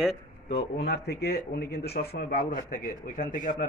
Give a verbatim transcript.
তো ওনার থেকে উনি কিন্তু সবসময় বাবুরহাট থেকে ওইখান থেকে আপনার